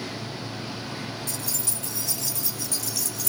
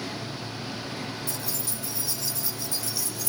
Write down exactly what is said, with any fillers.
(no speech)